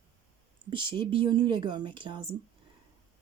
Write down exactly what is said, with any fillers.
Bir şeyi bir yönüyle görmek lazım.